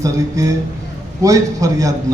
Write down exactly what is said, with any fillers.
તરીકે કોઈ જ ફરિયાદ